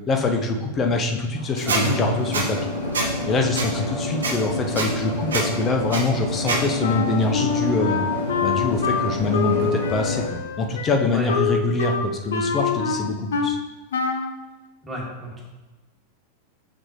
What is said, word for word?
Là, il fallait que je coupe la machine tout de suite, ça, je faisais du cardio sur le tapis. Et là, j'ai senti tout de suite qu'il en fait, fallait que je coupe parce que là, vraiment, je ressentais ce manque d'énergie dû, euh, bah, dû au fait que je m'alimente peut-être pas assez. En tout cas, de manière irrégulière, quoi, parce que le soir, je te dis, c'est beaucoup plus. Ouais, ok.